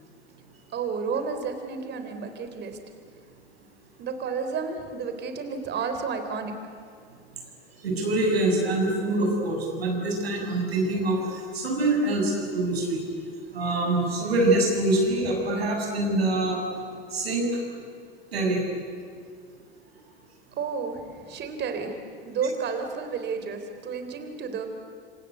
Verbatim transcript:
Oh, Rome is definitely on my bucket list. The Colosseum, the Vatican is also iconic. It truly is, and the food, of course. But this time I'm thinking of somewhere else touristy. Um, somewhere less touristy, uh, perhaps in the Cinque Terre. Oh, Shintere, those colorful villagers clinging to the